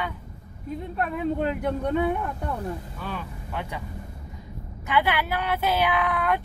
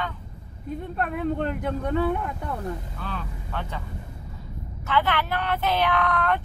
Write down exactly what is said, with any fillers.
비빔밥 해 먹을 정도는 왔다 오늘. 응, 맞아. 다들 안녕하세요.